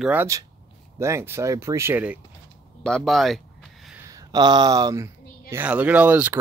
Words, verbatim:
Garage? Thanks, I appreciate it. Bye bye. Um, yeah, look at all those.